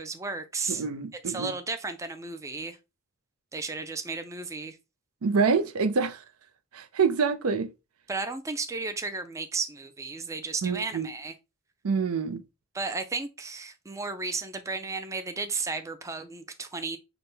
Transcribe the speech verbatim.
works. Mm-hmm. It's mm-hmm. a little different than a movie. They should have just made a movie. Right? Exactly. Exactly. But I don't think Studio Trigger makes movies. They just do mm-hmm. anime. Mm. But I think more recent, the brand new anime, they did Cyberpunk twenty